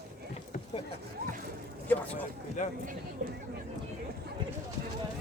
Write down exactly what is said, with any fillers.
¿Qué pasó?